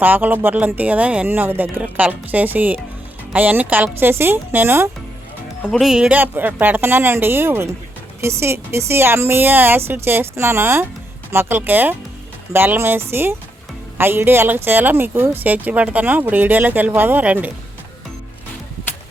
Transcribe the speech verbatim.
తోకలు బుర్రలు అంతాయి కదా అవన్నీ ఒక దగ్గర కలెక్ట్ చేసి అవన్నీ కలెక్ట్ చేసి నేను ఇప్పుడు ఈడే పెడుతున్నానండి. పిసి పిసి అమ్మి యాసిడ్ చేస్తున్నాను మొక్కలకి బెల్లం వేసి. ఆ ఈడే ఎలాగ చేయాలో మీకు చేర్చి పెడతాను. ఇప్పుడు ఈడేలోకి వెళ్ళిపోదాం రండి.